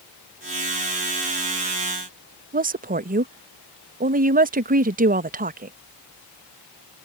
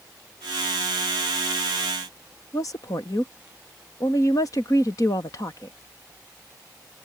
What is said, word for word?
We'll support you, only you must agree to do all the talking.